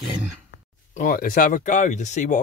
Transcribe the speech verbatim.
again. Right, let's have a go to see what